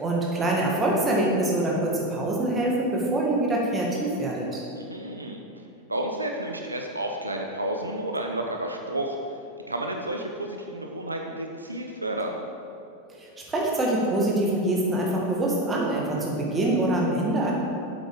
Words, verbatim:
Und kleine Erfolgserlebnisse oder kurze Pausen helfen, bevor ihr wieder kreativ werdet. Mhm. Bei uns helfen mich fest oft kleine Pausen oder ein lockerer Spruch. Wie kann man denn solche positiven Gewohnheiten gezielt fördern? Sprecht solche positiven Gesten einfach bewusst an, etwa zu Beginn oder am Ende